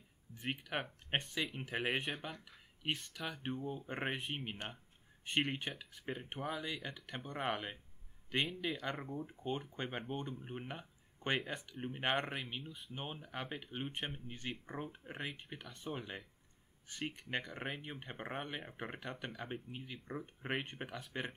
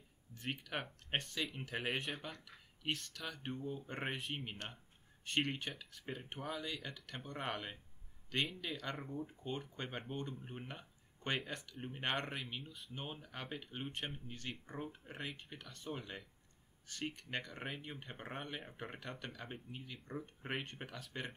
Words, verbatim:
dicta esse intelligebant ista duo regimina, scilicet spirituale et temporale, deinde argut quod quemadmodum luna, quae est luminare minus non abet lucem nisi prot regit a sole, sic nec regnum temporale autoritatem abet nisi prot regit a spiritu